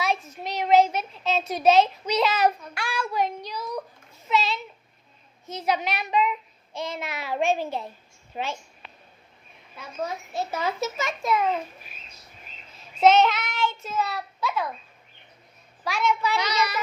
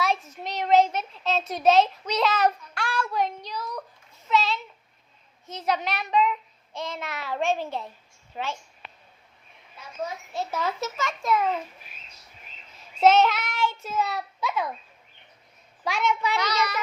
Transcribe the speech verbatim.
Hi, it's me, Raven, and today we have our new friend. He's a member in uh, Raven Gang, right? Tapos ito si Pato. Say hi to uh, Pato. Pato, Pato.